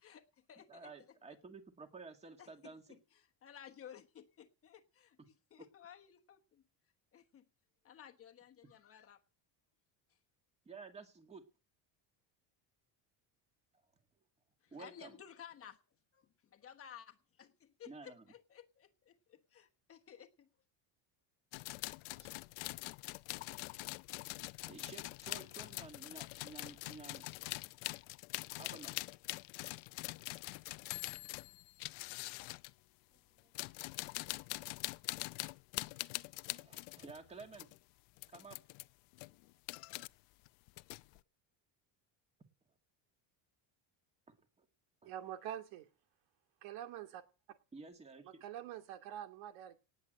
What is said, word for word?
I, I told you to prepare yourself, start dancing. And I jolly. Why are you laughing? And I jolly and Jajan wear up. Yeah, that's good. Welcome. And Turkana. A joga. No, no, no. Yeah, Clement, come up. Ya Mackenzie, Clement sak. Yes, yeah. Clement sakran, mother.